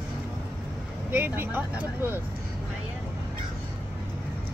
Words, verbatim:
Baby octopus.